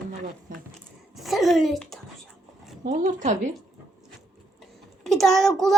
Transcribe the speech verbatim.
Bak sen. Sen öyle istersen. Olur tabii. Bir tane kulak.